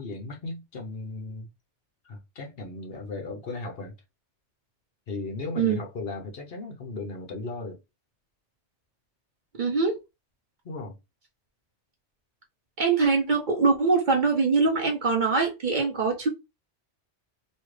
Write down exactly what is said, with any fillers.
dạng mắc nhất trong à, các ngành về về- của đại học rồi, thì nếu mà vừa Ừ. học vừa làm thì chắc chắn là không đường nào mà tự lo được, Ừ hứ. đúng không? Em thấy nó cũng đúng một phần thôi, vì như lúc nãy em có nói thì em có chứng